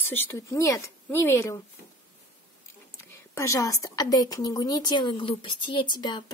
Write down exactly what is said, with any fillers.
существует. Нет, не верю. Пожалуйста, отдай книгу, не делай глупости, я тебя